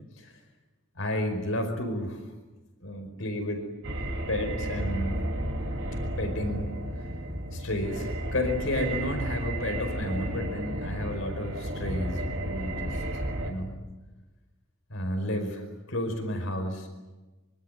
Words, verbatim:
I love to uh, play with pets and petting strays. Currently, I do not have a pet of my own, but then I have a lot of strays who just, you know, uh, live close to my house.